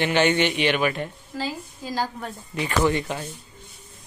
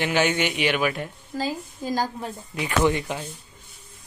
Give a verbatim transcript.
Guys ये earbud है। नहीं, ये नकबड है। देखो दिखाए।